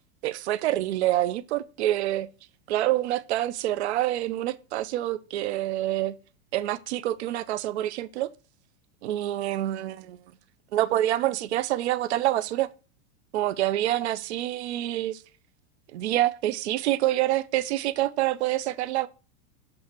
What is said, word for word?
Eh, Fue terrible ahí porque, claro, una está encerrada en un espacio que es más chico que una casa, por ejemplo, y mm, no podíamos ni siquiera salir a botar la basura. Como que habían así días específicos y horas específicas para poder sacarla.